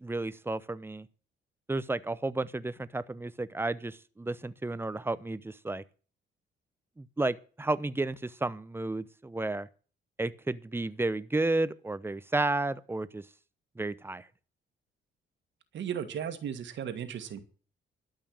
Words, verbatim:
really slow for me. There's, like, a whole bunch of different type of music I just listen to in order to help me just, like like, help me get into some moods where it could be very good or very sad or just very tired. Hey, you know, jazz music's kind of interesting.